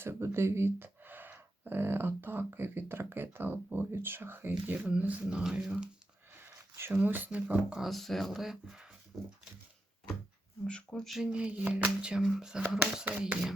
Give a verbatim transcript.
це буде від е, атаки, від ракет або від шахедів, не знаю. Чомусь не показує, але ушкодження є людям, загроза є.